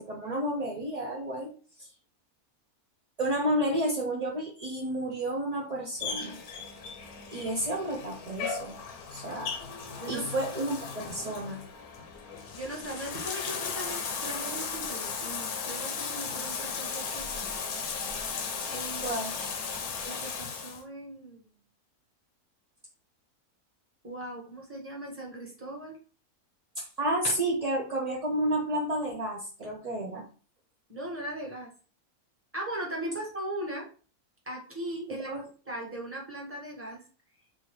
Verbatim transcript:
como una mueblería, algo ahí. Una mueblería, según yo vi, y murió una persona. Y ese hombre está preso. O sea, y fue una persona. Yo no sabía si por eso igual. Wow, ¿cómo se llama? En San Cristóbal. Ah, sí, que, que había como una planta de gas, creo que era. No, no era de gas. Ah, bueno, también pasó una aquí en la capital de una planta de gas